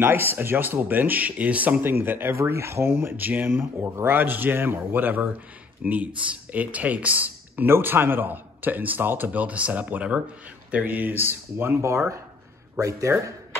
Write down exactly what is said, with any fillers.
Nice adjustable bench is something that every home gym or garage gym or whatever needs. It takes no time at all to install, to build, to set up, whatever. There is one bar right there.